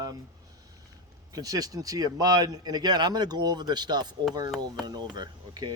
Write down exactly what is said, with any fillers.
um, consistency of mud. And again, I'm going to go over this stuff over and over and over, okay?